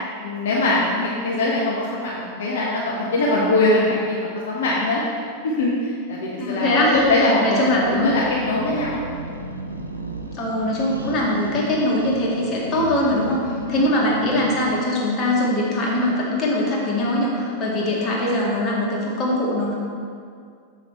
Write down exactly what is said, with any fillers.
Ừm, nếu mà thế thế giới này không có sống mặn, thực tế ra nó còn thậm chí nó còn vui hơn cả khi mà có sống mặn nữa. Tại vì thực sự Ừm, thế là á? lúc đấy là mọi Nói người chung là thật sự mới là kết nối với nhau. Ờ, nói chung cũng là một cái cách kết nối như thế thì sẽ tốt hơn mà, đúng không? Thế nhưng mà bạn nghĩ làm sao để cho chúng ta dùng điện thoại nhưng mà vẫn kết nối thật với nhau ấy nhỉ? Bởi vì điện thoại bây giờ nó là một cái ph công cụ nó